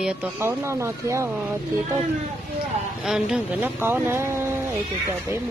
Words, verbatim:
Giờ tụi con nó nó theo thì tôi đừng có nó có nó thì cho bé